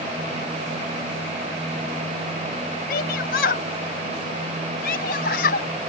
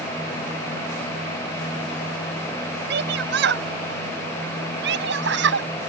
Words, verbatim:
(no speech)